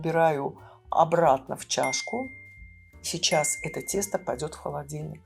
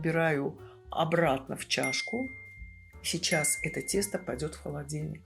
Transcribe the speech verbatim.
убираю обратно в чашку. Сейчас это тесто пойдет в холодильник.